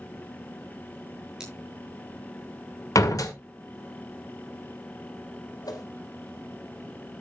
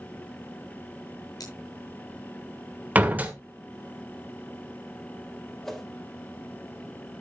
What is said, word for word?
(no speech)